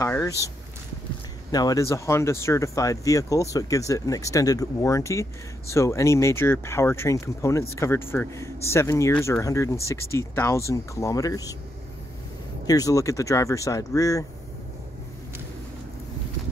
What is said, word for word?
tires. Now it is a Honda certified vehicle, so it gives it an extended warranty. So any major powertrain components covered for seven years or one hundred sixty thousand kilometers. Here's a look at the driver's side rear.